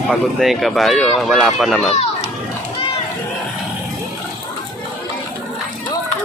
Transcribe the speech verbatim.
Pagod na yung kabayo, wala pa naman.